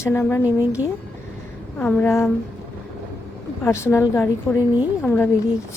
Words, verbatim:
আমরা নেমে গিয়ে আমরা পার্সোনাল গাড়ি করে নিয়েই আমরা বেরিয়ে গেছি।